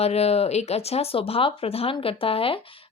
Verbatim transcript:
और एक अच्छा स्वभाव प्रदान करता है।